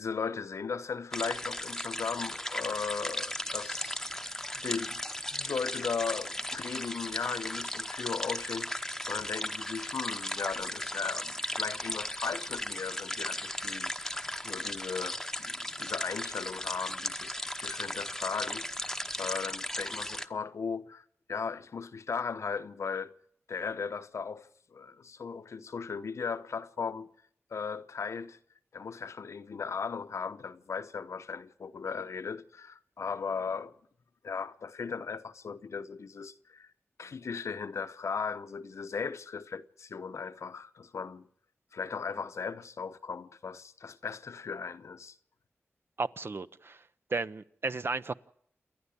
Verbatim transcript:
diese Leute sehen das dann vielleicht auch insgesamt, äh, dass die Leute da predigen, ja, ihr müsst im Trio aussehen, und dann denken die sich, hm, ja, dann ist ja vielleicht irgendwas falsch mit mir, wenn die einfach die, nur diese, diese Einstellung haben, dieses hinterfragen, äh, dann denkt man sofort, oh, ja, ich muss mich daran halten, weil der, der das da auf, so, auf den Social-Media-Plattformen äh, teilt, der muss ja schon irgendwie eine Ahnung haben, der weiß ja wahrscheinlich, worüber er redet, aber ja, da fehlt dann einfach so wieder so dieses kritische Hinterfragen, so diese Selbstreflexion einfach, dass man vielleicht auch einfach selbst draufkommt, was das Beste für einen ist. Absolut, denn es ist einfach